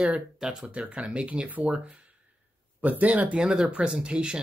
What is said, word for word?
there. That's what they're kind of making it for. But then at the end of their presentation,